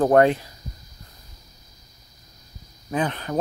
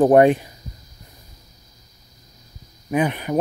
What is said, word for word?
away. Now, I